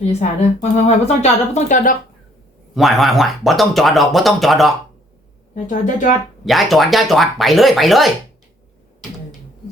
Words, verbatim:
พยาศาสตร์เด้อห่วยห่วยห่วยไม่ต้องจอดดอกไม่ต้องจอดดอกห่วยห่วยห่วยบ่ต้องจอดดอกบ่ต้องจอดดอกอย่าจอดอย่าจอดอย่าจอดอย่าจอดไปเลยไปเลย